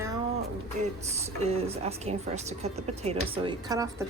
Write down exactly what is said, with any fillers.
Now it is asking for us to cut the potatoes, so we cut off the